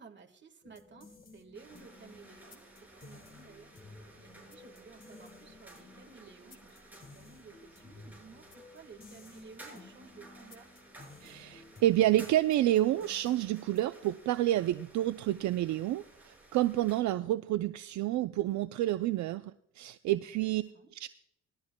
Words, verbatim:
À ma fille ce matin, c'était Léo le caméléon. C'est trop mignon d'ailleurs. Je voulais en savoir plus sur les caméléons. Je me suis posé pas mal de questions. Dis-moi, pourquoi les caméléons changent de couleur? Eh bien, les caméléons changent de couleur pour parler avec d'autres caméléons, comme pendant la reproduction ou pour montrer leur humeur. Et puis,